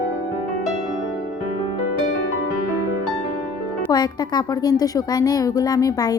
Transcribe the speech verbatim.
কয়েকটা কাপড় কিন্তু শুকায় নেই, ওইগুলো আমি বাইরে